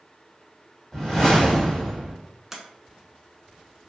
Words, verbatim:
(no speech)